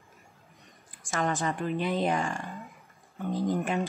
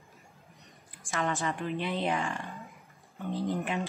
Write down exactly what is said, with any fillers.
Salah satunya ya menginginkan